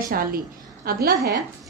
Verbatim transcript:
शाली। अगला है